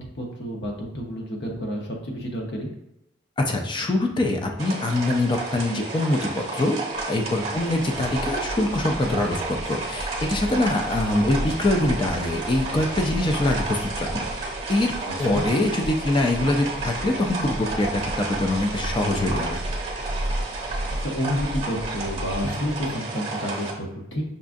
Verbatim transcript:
পত্র বা তথ্যগুলো জোগাড় করা সবচেয়ে বেশি দরকারি? আচ্ছা, শুরুতে আপনি আমদানি-রপ্তানির যে অনুমতিপত্র, এরপর পণ্যের যে তালিকা, শুল্ক সংক্রান্ত কাগজপত্র, এটার সাথে না আম ওই বিক্রয় বিলটা আগে, এই কয়েকটা জিনিস আসলে আগে প্রস্তুত রাখুন। এরপরে যদি কিনা এগুলো যদি থাকলে তখন পুরো প্রক্রিয়াটা কিন্তু আপনার জন্য অনেক বেশি সহজ হয়ে যাবে। আচ্ছা, অনুমতিপত্র বা শুল্ক সংক্রান্ত কাগজপত্র ঠিক